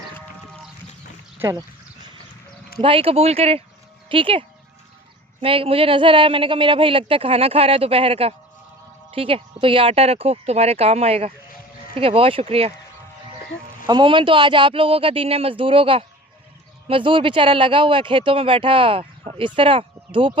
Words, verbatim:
चलो भाई कबूल करे, ठीक है। मैं मुझे नज़र आया, मैंने कहा मेरा भाई लगता है खाना खा रहा है दोपहर का, ठीक है। तो ये आटा रखो, तुम्हारे काम आएगा, ठीक है। बहुत शुक्रिया। अमूमन तो आज आप लोगों का दिन है, मज़दूरों का। मज़दूर बेचारा लगा हुआ है खेतों में बैठा, इस तरह धूप